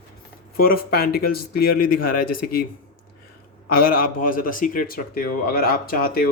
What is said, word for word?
four of pentacles clearly दिखा रहा है जैसे कि अगर आप बहुत ज़्यादा सीक्रेट्स रखते हो, अगर आप चाहते हो